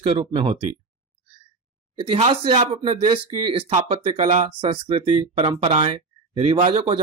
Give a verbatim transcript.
के रूप में होती। इतिहास से आप अपने देश की स्थापत्य कला, संस्कृति, परंपराएं, रिवाजों को